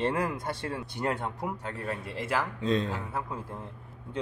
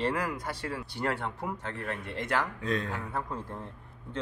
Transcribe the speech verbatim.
얘는 사실은 기념 상품, 자기가 이제 애장 예. 하는 상품이기 때문에